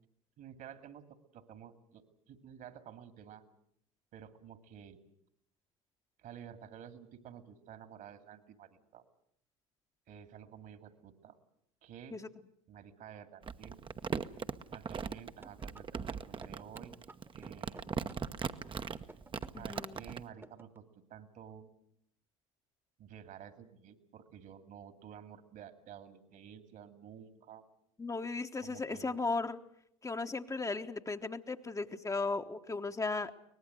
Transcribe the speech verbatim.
Ni siquiera hemos to- tocamos, to- ni siquiera tocamos el tema, pero como que la libertad que yo sentí cuando tú estás enamorada de Santi, marica, es algo muy puta. Que, Eso te- marica, de verdad, que me atormenta, me atormenta hasta el día de hoy. Eh, saber que, Ujú. marica, me costó tanto llegar a ese nivel, porque yo no tuve amor de, de adolescencia, nunca, No viviste ese, como ese que, amor que uno siempre le da al hijo, independientemente pues, de que sea, o que uno sea